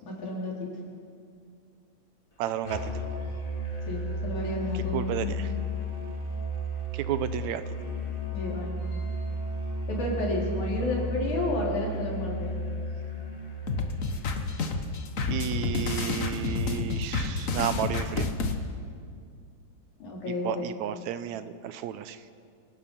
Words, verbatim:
Patrón gatito. Patrón gatito. Sì, sono variante. Che colpa da te? Che colpa ti fai gatito? È per bellissimo, io da periodo guarda dentro del morte. I... No, morir de frío. Okay, Ipo- okay. Ipotermia al, al full, así.